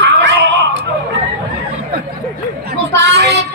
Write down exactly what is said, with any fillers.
Mustahil